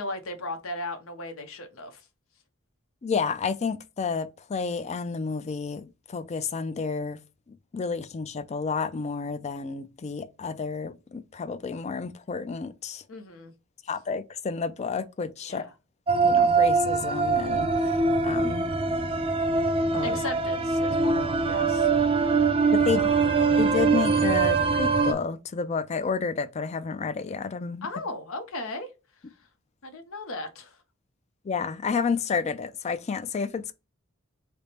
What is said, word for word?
feel like they brought that out in a way they shouldn't have. Yeah, I think the play and the movie focus on their relationship a lot more than the other, probably more important Mm-hmm. topics in the book, which are, Yeah. you know, racism and um, um, Acceptance is one of them, yes. but they they did make a prequel to the book. I ordered it, but I haven't read it yet. I'm Oh, okay. I didn't know that. Yeah, I haven't started it, so I can't say if it's